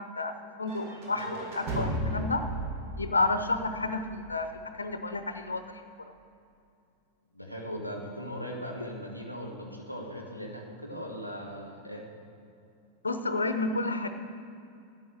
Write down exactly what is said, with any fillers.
فندق واحد قدامنا، يبقى ارشح لك حاجه في ال- في المكان اللي بقول لك عليه اللي هو دريم بارك. ده حلو، ده بيكون قريب بقى من المدينة والأنشطة والحاجات اللي هناك وكده ولا ايه؟ بص، قريب من كل حاجه.